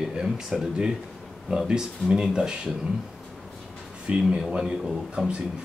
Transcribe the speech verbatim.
M Saturday. Now this mini Dachshund, female one year old, comes in